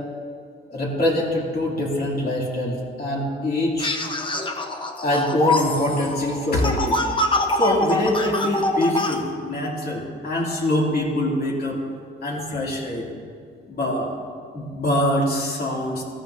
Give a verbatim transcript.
represented two different lifestyles and each has own importance in society. So village life is peaceful, natural and slow. People wake up and fresh air, but birds sounds